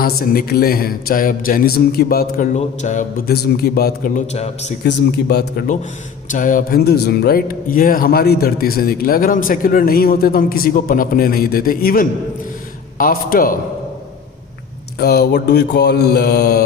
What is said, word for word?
यहाँ से निकले हैं, चाहे आप जैनिज़्म की बात कर लो, चाहे आप बुद्धिज़्म की बात कर लो, चाहे आप सिखिज़्म की बात कर लो, चाहे आप हिंदुज़्म, राइट, ये हमारी धरती से निकले। अगर हम सेक्युलर नहीं होते तो हम किसी को पनपने नहीं देते। Even after what do we call